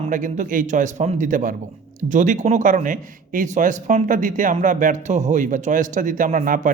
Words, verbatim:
আমরা কিন্তু এই চয়েস ফর্ম দিতে পারবো। যদি কোনো কারণে এই চয়েস ফর্মটা দিতে আমরা ব্যর্থ হই বা চয়েসটা দিতে আমরা না পারি